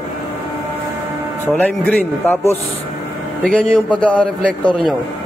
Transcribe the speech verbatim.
So lime green. Tapos tingnan nyo yung pagka-reflector nyo.